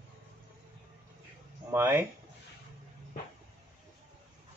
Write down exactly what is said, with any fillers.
My